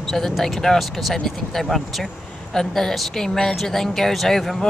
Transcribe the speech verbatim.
so that they can ask us anything they want to. And the scheme manager then goes over more